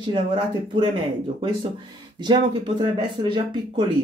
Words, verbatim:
ci lavorate pure meglio. Questo diciamo che potrebbe essere già piccolino.